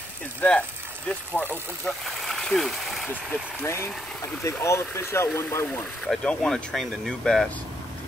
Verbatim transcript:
is that this part opens up too. This gets drained. I can take all the fish out one by one. I don't want to train the new bass